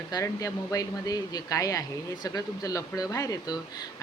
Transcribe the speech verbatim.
कारण त्या मोबाईलमध्ये जे काय आहे हे सगळं तुमचं लफडं बाहेर येतं